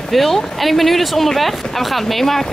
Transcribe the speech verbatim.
wil. En ik ben nu dus onderweg en we gaan het meemaken.